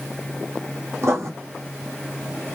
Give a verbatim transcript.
(no speech)